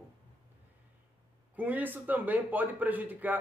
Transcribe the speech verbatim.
Com isso também pode prejudicar